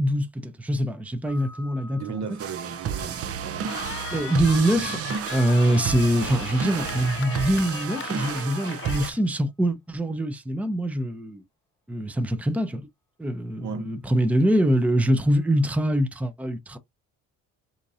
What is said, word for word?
douze peut-être, je sais pas, j'ai pas exactement la date. deux mille neuf, ouais, deux mille neuf, euh, c'est. Enfin, je veux dire, en deux mille neuf, je veux dire, le film sort aujourd'hui au cinéma, moi, je. Euh, ça me choquerait pas, tu vois. Euh, ouais. Premier degré, euh, le, je le trouve ultra, ultra, ultra.